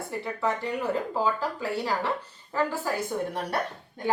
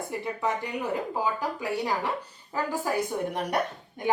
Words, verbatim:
Slitted പാറ്റേണിൽ വരും. Bottom plain ആണ്. രണ്ട് സൈസ് വരുന്നുണ്ട്.